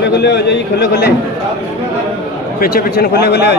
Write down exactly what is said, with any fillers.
खोले खोले हो जाइए खोले खोले पीछे पीछे खोले खोले हो